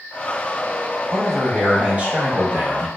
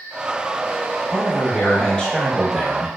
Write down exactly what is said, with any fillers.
Over here and strangle down.